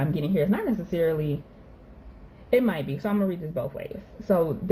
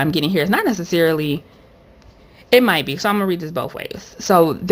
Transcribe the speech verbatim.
I'm getting here is not necessarily, it might be. So I'm going to read this both ways. So